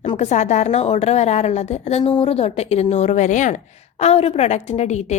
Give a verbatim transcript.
നമുക്ക് സാധാരണ ഓർഡർ വരാറുള്ളത് അത് നൂറ് തൊട്ട് ഇരുന്നൂറ് വരെയാണ്. ആ ഒരു പ്രൊഡക്റ്റിൻ്റെ ഡീറ്റെയിൽ